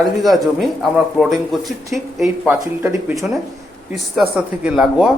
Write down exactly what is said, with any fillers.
চার বিঘা জমি আমরা প্লটিং করছি ঠিক এই পাঁচিলটারই পেছনে তিস্তা রাস্তা থেকে লাগোয়া